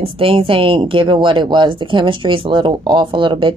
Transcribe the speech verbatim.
Things ain't giving what it was. The chemistry is a little off a little bit.